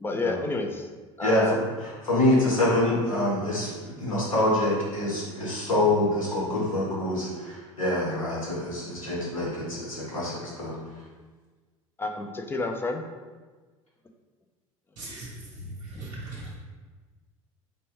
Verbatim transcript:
But yeah, anyways. Yeah, for me it's a seven. Um, it's nostalgic. It's it's soul. It's got good vocals. Yeah, right. It's, it's, it's James Blake. It's it's a classic stuff. Um, Tequila and Friend.